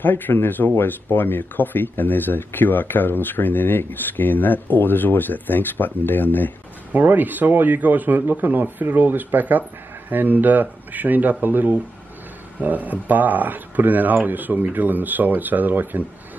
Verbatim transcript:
Patreon, there's always buy me a coffee, and there's a Q R code on the screen there, you can scan that, or there's always that thanks button down there. Alrighty, so while you guys weren't looking, I fitted all this back up and uh, machined up a little uh, a bar to put in that hole you saw me drill in the side so that I can